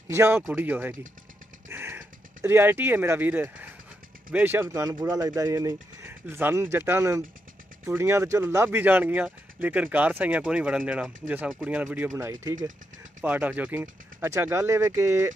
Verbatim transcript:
ਜਾਂ ਕੁੜੀ ਹੋਏਗੀ। ਰਿਐਲਿਟੀ है मेरा वीर। बेशक तुहानूं बुरा लगता है नहीं, सानूं जट्टां कुड़ियां तो चलो लभ भी जाणगियां, लेकिन कार साइयां को नहीं वड़न देना जो सानूं कुड़ियां वीडियो बनाई। ठीक है, पार्ट ऑफ जोकिंग। अच्छा गल ये कि